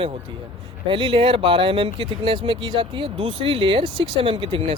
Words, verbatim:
होती है। पहली लेयर बारह एम एम की थिकनेस में की जाती है, दूसरी लेयर सिक्स एम एम की थिकनेस